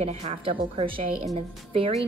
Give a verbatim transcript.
Gonna half double crochet in the very